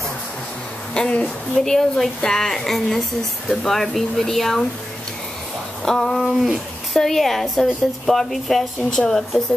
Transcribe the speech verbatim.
and videos like that, and this is the Barbie video. Um, so yeah, so it says Barbie Fashion Show episode